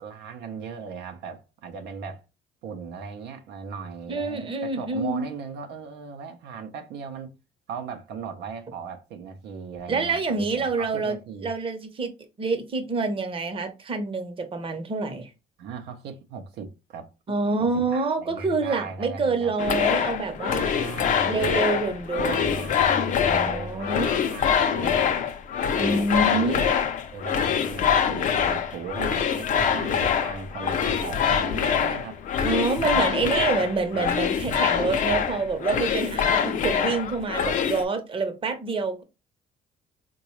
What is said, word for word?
ล้างกันเยอะเลยครับแบบอาจจะเป็นแบบฝุ่นอะไรเงี้ยหน่อยหน่อยอืมอืกระมจกอืมมองนิดนึงก็เออเออแวะผ่านแป๊บเดียวมันเขาแบบกำหนดไว้ขอแบบสิบนาทีอะไรแล้วแล้วเงี้ยครับอย่างนี้เราเราเราขอสิบนาทีเราเราจะคิดคิดเงินยังไงคะคันหนึ่งจะประมาณเท่าไหร่อ่าเขาคิดหกสิบกับอ๋อหกสิบบาทอะไรก็คือเงี้ยได้หลักไม่เกิได้ถึงแบบนร้อยเอาแบบว่าเร็วๆด่วนๆอ๋ออืมเออแบบถูถูให้แบบคนคนละสองสามนิ้วนะครับอ๋อมันเหมือนไอ้นี่เหมือนเหมือนเหมือนเหมือนแข่งรถนะพอแบบรถมีปัญหาคนวิ่งเข้ามาแบบรถอะไรแบบแป๊บเดียว